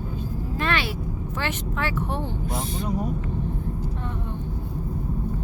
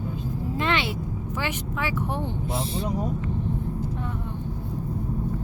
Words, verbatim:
Nay, fresh park home. Bago lang, oh.